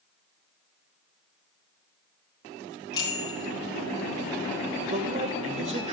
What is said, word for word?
So, is it